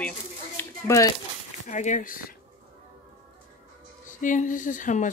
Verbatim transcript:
But I guess, see, this is how much